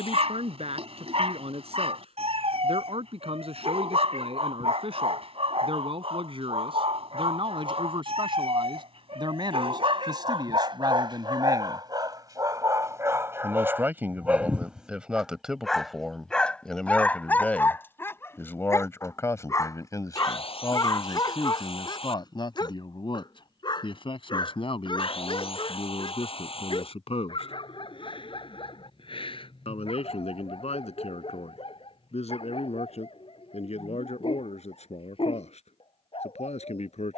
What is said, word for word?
to be turned back to feed on itself. Their art becomes a showy display and artificial, their wealth luxurious, their knowledge over-specialized, their manners fastidious rather than humane. The most striking development, if not the typical form, in America today is large or concentrated industry. While there is a truth in this thought not to be overlooked, the effects must now be recognized to be a little distant than was supposed. Combination, they can divide the territory, visit every merchant, and get larger orders at smaller cost. Supplies can be purchased